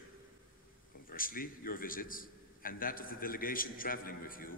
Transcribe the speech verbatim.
Conversely, your visits, and that of the delegation traveling with you,